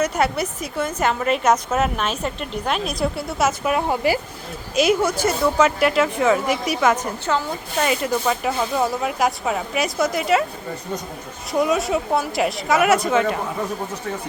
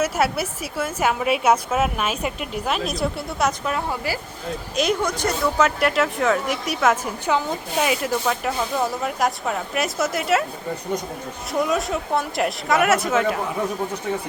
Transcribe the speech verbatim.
থাকবে sequence embroidery কাজ করা নাইস একটা ডিজাইন, নিচেও কিন্তু কাজ করা হবে। এই হচ্ছে দোপাট্টাটা ফিওর, দেখতেই পাচ্ছেন চমৎকার এটা দোপাট্টা হবে, অল ওভার কাজ করা। প্রাইস কত এটার? ষোলোশো পঞ্চাশ। কালার আছে কয়টা?